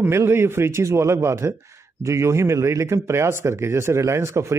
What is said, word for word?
मिल रही है फ्री चीज़ वो अलग बात है, जो यूं ही मिल रही, लेकिन प्रयास करके, जैसे रिलायंस का फ्री